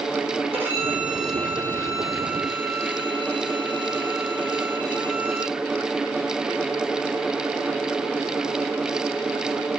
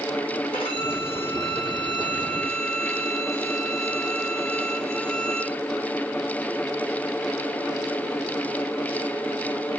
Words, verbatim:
(no speech)